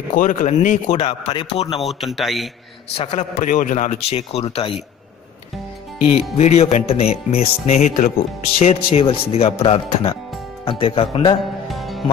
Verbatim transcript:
కోరికలన్నీ కూడా పరిపూర్ణమవుతుంటాయి, సకల ప్రయోజనాలు చేకూరుతాయి. ఈ వీడియో వెంటనే మీ స్నేహితులకు షేర్ చేయవలసిందిగా ప్రార్థన. అంతేకాకుండా